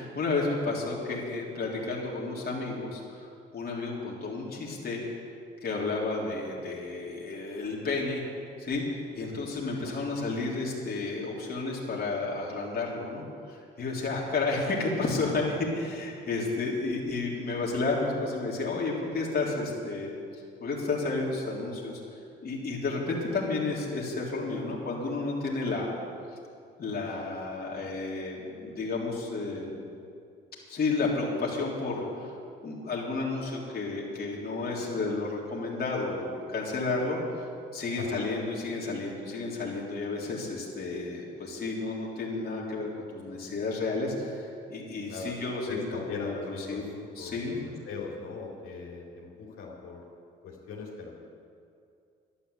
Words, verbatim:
Una vez me pasó que, eh, platicando con unos amigos, un amigo contó un chiste que hablaba de de el pene, ¿sí? Y entonces me empezaron a salir, este, opciones para agrandarlo, ¿no? Y yo decía: "Ah, caray, ¿qué pasó ahí?". Este, y y me vacilaba mi esposa y me decía: "Oye, ¿por qué estás, este, por qué te están saliendo esos anuncios?". Y y de repente también es es erróneo, ¿no? Cuando uno no tiene la la, eh, digamos, eh, sí, la preocupación por mm, algún anuncio que que no es de lo recomendado, cancelarlo, siguen saliendo, y siguen saliendo, y siguen saliendo, y a veces, este, pues sí, no no tienen nada que ver con tus necesidades reales, y y sí, Claro, yo lo puedes cambiar siento sí, automáticamente por por sí. deseos, ¿no? O te empujan por cuestiones, pero